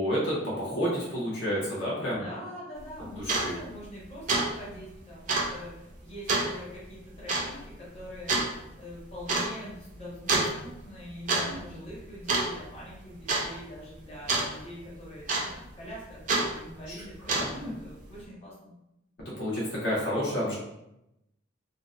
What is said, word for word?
О, это по походить получается, да, прям Да-да-да, от души? можно можно и просто походить, потому что есть уже какие-то тропинки, которые, э, вполне дос доступны и для пожилых людей, для маленьких детей, даже для людей, которые в колясках, инвалиды. Поэтому это очень классно. Это получается такая хорошая обж